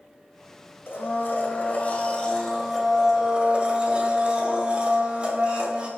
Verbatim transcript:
(no speech)